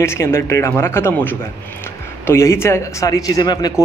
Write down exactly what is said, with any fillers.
Minutes के अंदर trade हमारा खत्म हो चुका है। तो यही सारी चीज़ें मैं अपने